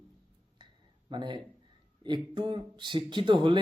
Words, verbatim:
মানে একটু শিক্ষিত হলে